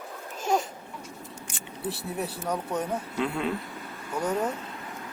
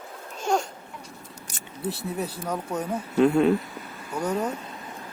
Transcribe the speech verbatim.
Vişni veşini alıp koyuna. Hı hı. Olur ha.